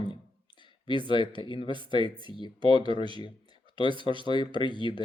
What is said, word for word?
Візити, інвестиції, подорожі, хтось важливий приїде.